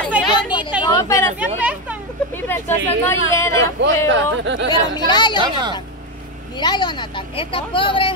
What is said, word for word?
Soy bonita y no, pero me apestan. Mi pescozo no hiede, feo. Pero mira, Jonathan. Mira, Jonathan. Esta pobre